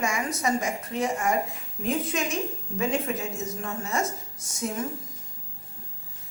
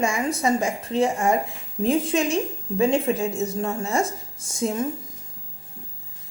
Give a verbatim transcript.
Plants and bacteria are mutually benefited is known as symbiosis.